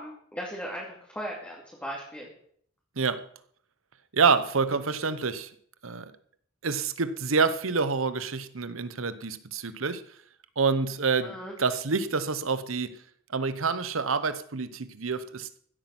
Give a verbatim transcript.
dass sie dann einfach gefeuert werden zum Beispiel. Ja. Ja, vollkommen verständlich. Äh, es gibt sehr viele Horrorgeschichten im Internet diesbezüglich und, äh, Mhm. das Licht, das das auf die amerikanische Arbeitspolitik wirft, ist